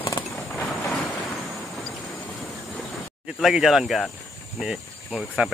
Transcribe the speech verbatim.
Kita lagi jalan kan. Nih mau sampai